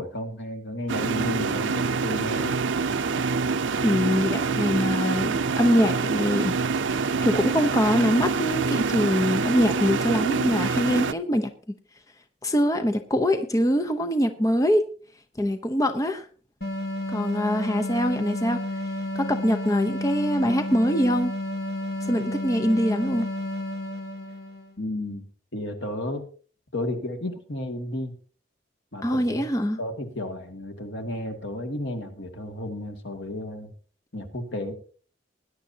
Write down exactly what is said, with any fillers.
Phải không? Hay có nghe nhạc Ừm, dạo này mà âm nhạc thì mình cũng không có nắm bắt thị trường âm nhạc nhiều cho lắm, nhưng mà hay nghe các bài nhạc xưa ấy, bài nhạc cũ ấy, chứ không có nghe nhạc mới. Dạo này cũng bận á. Còn ờ, Hà sao? Dạo này sao? Có cập nhật ờ, những cái bài hát mới gì không? Sao mình cũng thích nghe indie lắm luôn. Ừm, thì tớ tớ thì kia ít nghe indie, mà Ồ tớ vậy á hả? tớ thì kiểu lại người thực ra nghe tớ ít nghe nhạc Việt hơn hơn so với ờ, nhạc quốc tế.